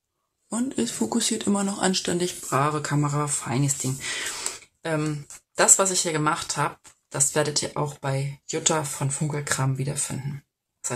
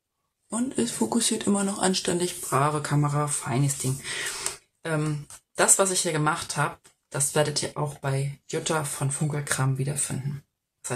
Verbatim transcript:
Und es fokussiert immer noch anständig. Brave Kamera, feines Ding. Ähm, das, was ich hier gemacht habe, das werdet ihr auch bei Jutta von Funkelkram wiederfinden.